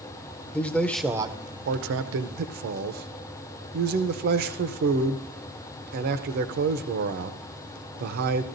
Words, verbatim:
Is they shot or trapped in pitfalls, using the flesh for food, and after their clothes wore out, the hide